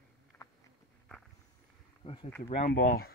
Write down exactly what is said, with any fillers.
If it's a round ball.